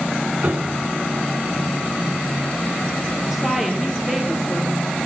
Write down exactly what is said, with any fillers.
Zwaaien niet te veel op.